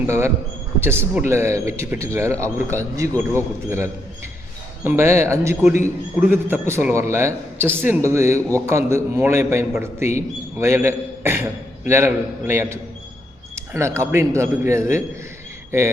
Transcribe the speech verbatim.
என்பவர் செஸ் போர்டில் வெற்றி பெற்றுக்கிறார். அவருக்கு அஞ்சு கோடி ரூபா கொடுத்துக்கிறார். நம்ம அஞ்சு கோடி கொடுக்குறது தப்பு சொல்ல வரல. செஸ் என்பது உட்காந்து மூளையை பயன்படுத்தி விளையாட விளையாட விளையாட்டு. ஆனால் கபடின்றது அப்படி கிடையாது.